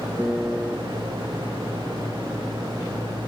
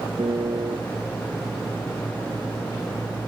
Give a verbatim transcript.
(no speech)